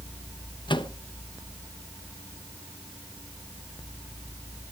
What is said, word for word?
(no speech)